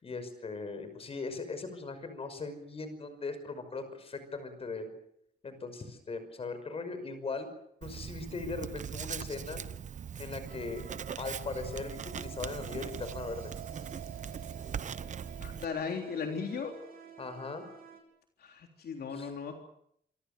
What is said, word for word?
Y este, y pues sí, ese, ese personaje no sé bien dónde es, pero me acuerdo perfectamente de él. Entonces, este, pues a ver qué rollo. Igual, no sé si viste ahí de repente una escena en la que al parecer utilizaban el anillo de linterna verde. Caray, ¿el anillo? Ajá. Ah, chis, no, no, no.